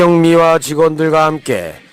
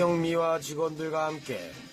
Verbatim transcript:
경미와 직원들과 함께